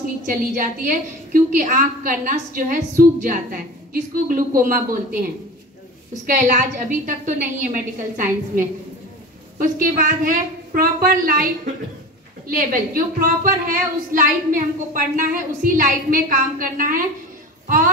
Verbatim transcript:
चली जाती है क्योंकि आँख का नस जो है सूख जाता है, जिसको ग्लूकोमा बोलते हैं। उसका इलाज अभी तक तो नहीं है मेडिकल साइंस में। उसके बाद है प्रॉपर लाइट लेवल, जो प्रॉपर है उस लाइट में हमको पढ़ना है, उसी लाइट में काम करना है। और